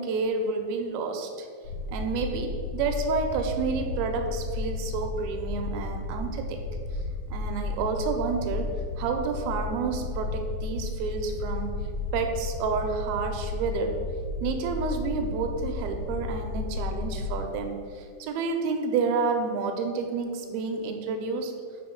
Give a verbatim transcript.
care will be lost. And maybe that's why Kashmiri products feel so premium and authentic. And I also wonder how the farmers protect these fields from pests or harsh weather. Nature must be both a helper and a challenge for them. So, do you think there are modern techniques being introduced,